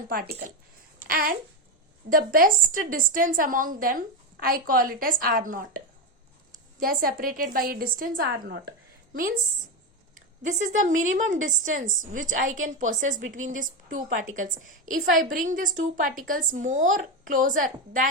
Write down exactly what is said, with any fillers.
particle, and the best distance among them I call it as R naught. They are separated by a distance R naught. Means this is the minimum distance which I can possess between these two particles. If I bring these two particles more closer than